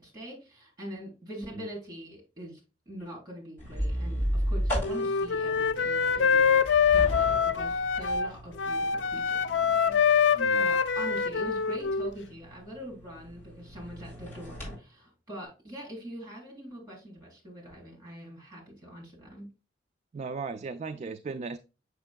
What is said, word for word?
today, and then visibility is not going to be great, and of course you want to see everything that is down there, because there are a lot of beautiful creatures down there. But honestly, it was great talking to you. I've got to run because someone's at the door. But yeah, if you have any more questions about scuba diving, I am happy to answer them. No worries. Yeah, thank you. It's been uh,